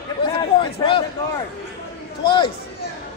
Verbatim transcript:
Get past, it's rough. Twice.